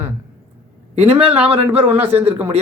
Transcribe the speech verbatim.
இனிமேல் நாம் ரெண்டு பேரும் ஒன்றா சேர்ந்துருக்க முடியாது.